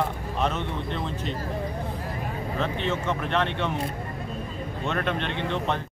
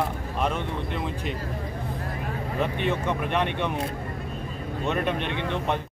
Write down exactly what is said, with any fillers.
ఆ రోజు ఉద్యమించి ప్రతి ఒక్క ప్రజానికము కోరటం జరిగిందో